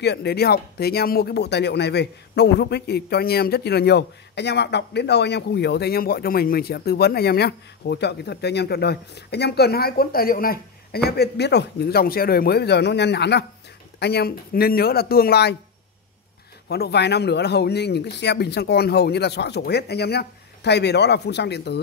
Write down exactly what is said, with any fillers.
kiện để đi học thì anh em mua cái bộ tài liệu này về, nó cũng giúp ích cho anh em rất là nhiều. Anh em đọc đến đâu anh em không hiểu thì anh em gọi cho mình, mình sẽ tư vấn anh em nhé, hỗ trợ kỹ thuật cho anh em trọn đời. Anh em cần hai cuốn tài liệu này, anh em biết, biết rồi, những dòng xe đời mới bây giờ nó nhăn nhản đó, anh em nên nhớ là tương lai khoảng độ vài năm nữa là hầu như những cái xe bình xăng con hầu như là xóa sổ hết anh em nhé, thay vì đó là phun xăng điện tử.